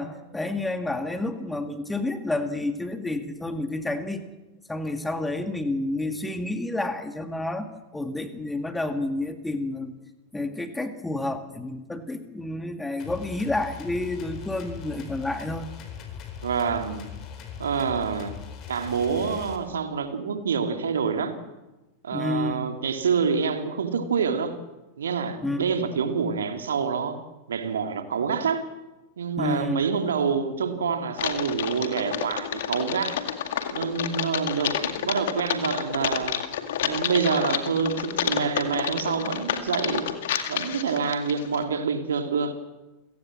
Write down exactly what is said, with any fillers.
đấy như anh bảo, lên lúc mà mình chưa biết làm gì, chưa biết gì thì thôi mình cứ tránh đi, xong thì sau đấy mình suy nghĩ lại cho nó ổn định thì bắt đầu mình tìm cái cách phù hợp để mình phân tích cái góp ý lại với đối phương người còn lại thôi. Và à, Cám bố xong là cũng có nhiều cái thay đổi lắm. À, ừ. Ngày xưa thì em cũng không thức khuya đâu, nghĩa là ừ. đêm mà thiếu ngủ ngày hôm sau nó mệt mỏi, nó cáu gắt lắm. Nhưng mà ừ. mấy hôm đầu trông con là xong ngủ trẻ quá cáu gắt, bắt đầu quen dần là bây giờ là hơn mệt rồi, mệt hôm sau vẫn dậy, vẫn có thể làm việc mọi việc bình thường được.